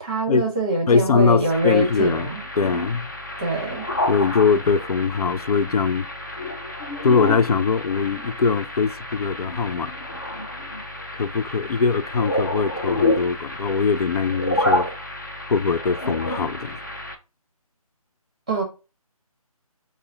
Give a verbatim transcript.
他被垃圾邮被件上到 会有 spam 去 rating 了，嘛？对啊，对，所以就会被封号，所以这样，所以我才想说，我一个 Facebook 的号码可不可一个 account 可不可以投很多广告？我有点担心，说会不会被封号的。嗯。